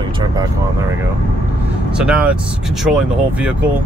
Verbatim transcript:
Let me turn it back on. There we go. So now it's controlling the whole vehicle.